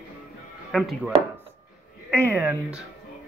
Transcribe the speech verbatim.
empty glass, and